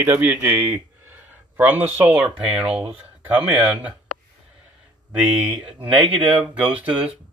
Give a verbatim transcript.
W G from the solar panels come in. The negative goes to this